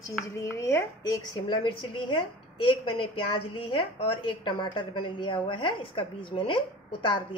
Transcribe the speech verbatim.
चीज़ ली हुई है, एक शिमला मिर्च ली है, एक मैंने प्याज ली है और एक टमाटर मैंने लिया हुआ है। इसका बीज मैंने उतार दिया।